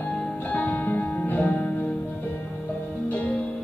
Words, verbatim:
(no speech)